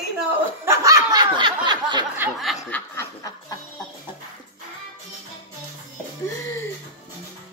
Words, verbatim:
You know.